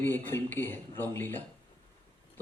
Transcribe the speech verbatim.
एक फिल्म की है रामलीला।